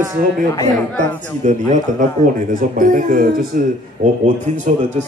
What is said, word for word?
时候没有买当季的，你要等到过年的时候买那个，就是我我听说的就是。